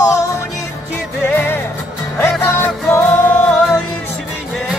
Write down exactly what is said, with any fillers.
не в тебе, это